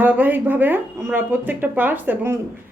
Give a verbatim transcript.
ধারাবাহিকভাবে আমরা প্রত্যেকটা পার্টস এবং